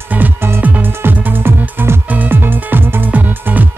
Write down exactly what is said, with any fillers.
(no speech)